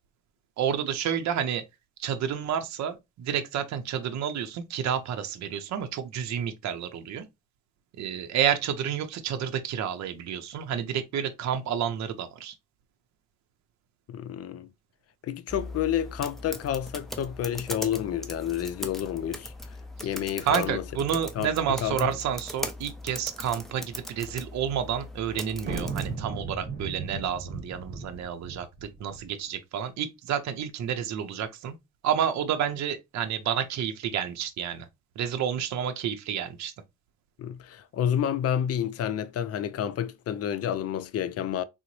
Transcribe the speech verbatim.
Orada da şöyle hani çadırın varsa direkt zaten çadırını alıyorsun, kira parası veriyorsun ama çok cüzi miktarlar oluyor. Ee, Eğer çadırın yoksa çadır da kiralayabiliyorsun. Hani direkt böyle kamp alanları da var. Hmm. Peki çok böyle kampta kalsak çok böyle şey olur muyuz yani rezil olur muyuz? Yemeği falan Kanka nasıl? bunu ne Kampta zaman kalsak. sorarsan sor, ilk kez kampa gidip rezil olmadan öğrenilmiyor. Hani tam olarak böyle ne lazımdı, yanımıza ne alacaktık, nasıl geçecek falan. İlk zaten ilkinde rezil olacaksın. Ama o da bence yani bana keyifli gelmişti yani. Rezil olmuştum ama keyifli gelmişti. Hmm. O zaman ben bir internetten hani kampa gitmeden önce alınması gereken